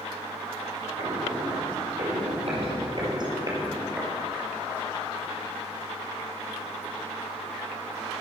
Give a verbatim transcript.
(no speech)